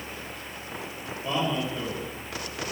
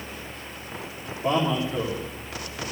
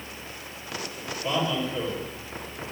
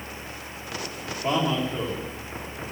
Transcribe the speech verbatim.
Farm uncle.